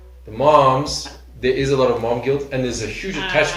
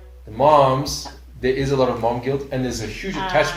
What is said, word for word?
the moms, there is a lot of mom guilt, and there's a huge attachment